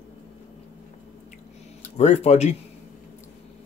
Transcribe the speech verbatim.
Very fudgy.